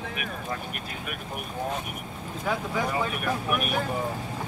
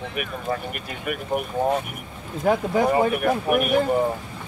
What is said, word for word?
Like I can get these bigger boats launched. Is that the best way to come through there?